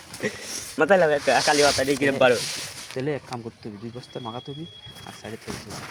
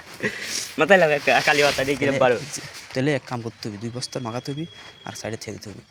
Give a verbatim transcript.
মাথায় লাগা কালী মাথা দিয়ে কিরম পারো তাহলে এক কাম করতে হবে দুই বস্তা মাগাতে হবে আর সাইডে ফেলতে হবে